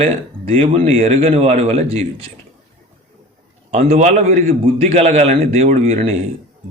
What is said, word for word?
దేవుణ్ణి ఎరుగని వారి వల్ల జీవించారు. అందువల్ల వీరికి బుద్ధి కలగాలని దేవుడు వీరిని